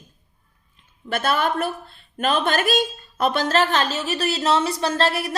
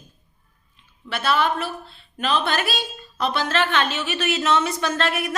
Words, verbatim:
बताओ आप लोग। नौ भर गई और पंद्रह खाली होगी, तो ये नौ में से पंद्रह के कितना